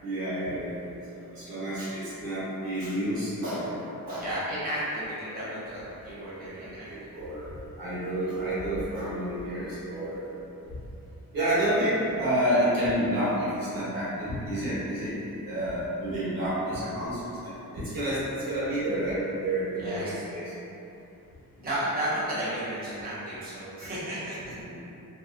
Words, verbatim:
Yeah, yeah. As long as it's not being used Yeah, and not to the fundamental important in like everything. for idle idle for how many years, or yeah, I don't think uh, it can block if it's not active. Is it? Is it? Uh, do they block those accounts? It's like it's gonna it's gonna be there, right? They're they're always in Yes. place. Da- dapat talaga yun nandyan active so.